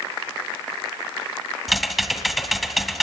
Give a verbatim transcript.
(no speech)